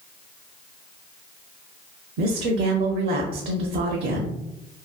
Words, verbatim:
Mister Gamble relapsed into thought again.